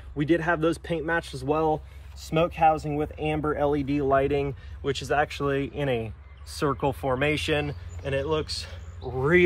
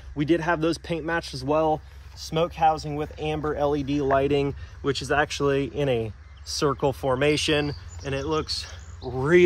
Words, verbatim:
We did have those paint matched as well. Smoke housing with amber L E D lighting, which is actually in a circle formation, and it looks really